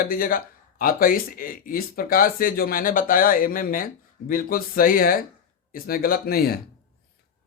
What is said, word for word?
कर दीजिएगा। आपका इस इस प्रकार से जो मैंने बताया एम एम में बिल्कुल सही है, इसमें गलत नहीं है।